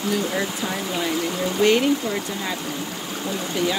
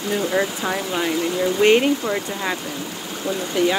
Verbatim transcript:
New Earth timeline, and you're waiting for it to happen. When the